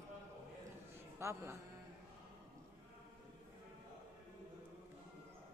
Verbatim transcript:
Stop lah.